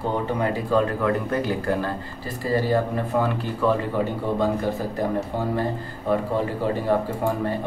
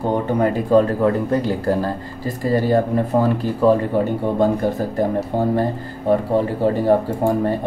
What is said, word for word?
को automatic call recording पे click करना है, जिसके ज़रिए आप अपने फ़ोन की कॉल रिकॉर्डिंग को बंद कर सकते हैं अपने फ़ोन में और कॉल रिकॉर्डिंग आपके फ़ोन में